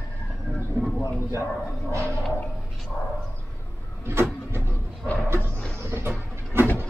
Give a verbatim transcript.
Buang hujan.